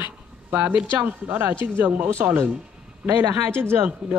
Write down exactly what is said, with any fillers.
Và bên trong đó là chiếc giường mẫu sọ lửng. Đây là hai chiếc giường được